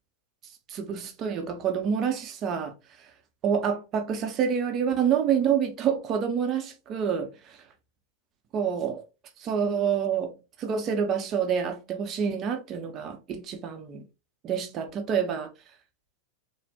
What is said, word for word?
つ潰すというか、子供らしさを圧迫させるよりは、のびのびと子供らしく、こう、そう過ごせる場所であってほしいなっていうのが一番でした。例えば